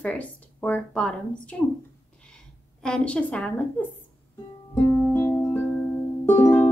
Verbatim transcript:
first or bottom string. And it should sound like this.